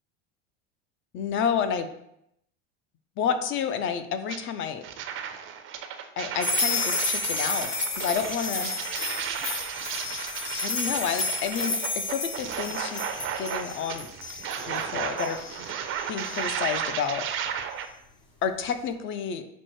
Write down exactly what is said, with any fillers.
No, and I want to, and I every time I I I kind of just chicken out 'cause I don't wanna I don't know, I I mean, it feels like the things she's getting on me for that are being criticized about are technically